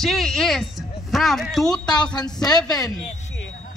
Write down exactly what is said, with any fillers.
She is from two thousand seven.